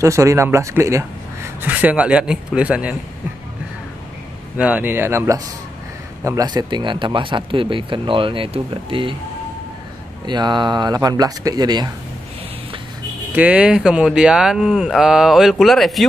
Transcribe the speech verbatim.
So sorry, enam belas klik dia. So saya nggak lihat nih tulisannya nih. Nah ini ya enam belas enam belas settingan tambah satu bagi ke nolnya itu berarti ya delapan belas klik jadinya. Oke, kemudian uh, oil cooler review.